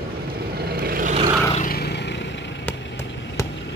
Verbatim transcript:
(no speech)